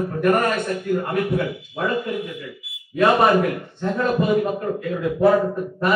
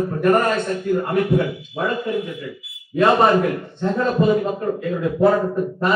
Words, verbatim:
ஜனநாயக சக்தி அமைப்புகள், வழக்கறிஞர்கள், வியாபாரிகள், சகல பகுதி மக்களும் எங்களுடைய போராட்டத்துக்கு